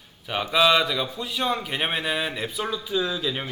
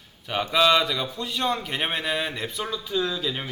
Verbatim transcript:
자, 아까 제가 포지션 개념에는 앱솔루트 개념이